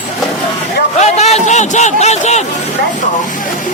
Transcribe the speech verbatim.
Tahan, son! Son! Tahan, son!